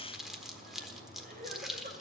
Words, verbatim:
(no speech)